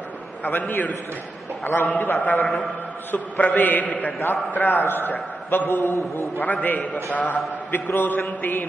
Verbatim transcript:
అవన్నీ ఏడుస్తున్నాయి. అలా ఉంది వాతావరణం. సుప్రవేమిత గాత్రాశ్చ బభూవు వనదేవతా విక్రోశంతి